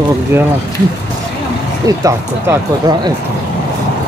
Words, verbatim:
Guardiamo. E tacco, tacco, ecco.